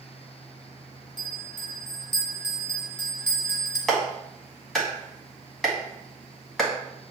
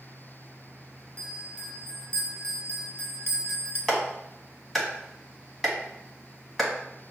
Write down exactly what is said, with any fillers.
(no speech)